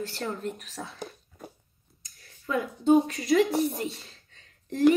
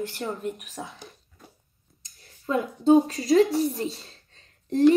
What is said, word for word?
aussi enlever tout ça. Voilà, donc je disais, les